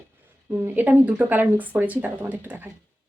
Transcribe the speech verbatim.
এটা আমি দুটো কালার মিক্স করেছি, তারপর তোমাদের একটু দেখাই।